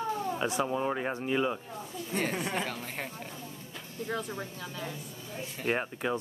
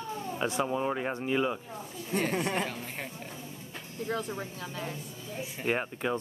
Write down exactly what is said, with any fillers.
As someone already has a new look. Yes, I got my haircut. The girls are working on theirs. Yeah, the girls